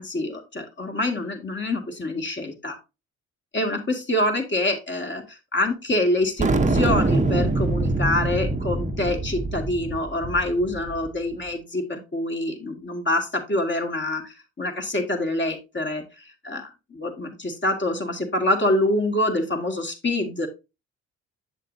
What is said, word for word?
Sì, o cioè ormai non è non è una questione di scelta, è una questione che, ehm, anche le istituzioni per comunicare con te cittadino, ormai usano dei mezzi per cui non non basta più avere una una cassetta delle lettere. Uhm, c'è stato insomma si è parlato a lungo del famoso SPID.